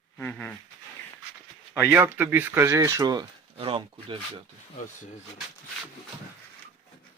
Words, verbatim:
Угу. А як тобі, скажи, що рамку де взяти? Ось я зараз.